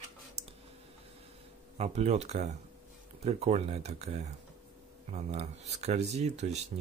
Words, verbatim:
Оплетка прикольная такая, она скользит, то есть не